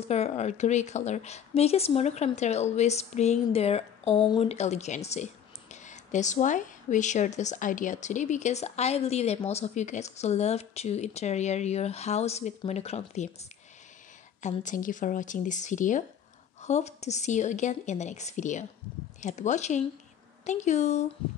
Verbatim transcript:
or gray color because monochrome material always bring their own elegance. That's why we shared this idea today, because I believe that most of you guys also love to interior your house with monochrome themes. And thank you for watching this video. Hope to see you again in the next video. Happy watching. Thank you.